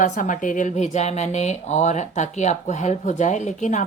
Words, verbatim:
थोड़ा सा मटेरियल भेजा है मैंने और ताकि आपको हेल्प हो जाए, लेकिन आप